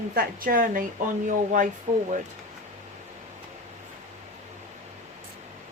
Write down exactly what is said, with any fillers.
that journey on your way forward.